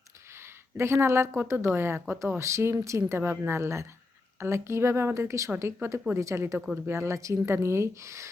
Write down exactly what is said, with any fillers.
দেখেন আল্লাহর কত দয়া, কত অসীম চিন্তা ভাবনা আল্লাহর। আল্লাহ কীভাবে আমাদেরকে সঠিক পথে পরিচালিত করবে, আল্লাহ চিন্তা নিয়েই